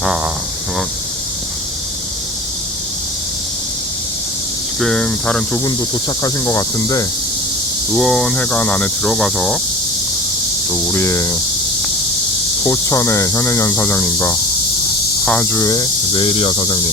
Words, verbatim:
아, 지금 다른 두 분도 도착하신 것 같은데 의원회관 안에 들어가서 또 우리의 포천의 현행현 사장님과 파주의 레이리아 사장님